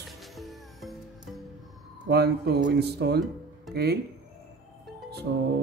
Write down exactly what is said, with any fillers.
want to install. Okay, so